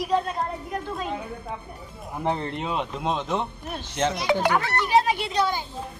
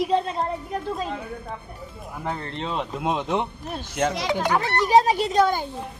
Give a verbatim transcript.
જીગર ના ગાલે જીગર તું કઈ આના વિડિયો વધુમાં વધુ શેર કરજો. આપણે જીગર ના ગીત ગવરાય છે.